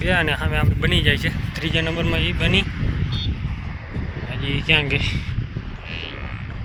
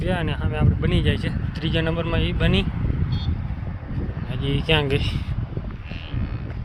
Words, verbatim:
છે અને સામે આપણે બની જાય છે ત્રીજા નંબરમાં એ બની હજી ક્યાં ગઈ